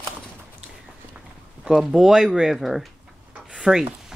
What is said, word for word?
Go Boy River free.